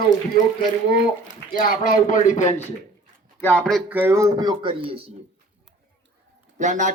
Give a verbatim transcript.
ઉપયોગ કરવો એ આપણા ઉપર ડિપેન્ડ છે કે આપણે કયો ઉપયોગ કરીએ છીએ. ત્યાં